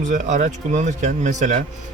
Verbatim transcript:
Araç kullanırken mesela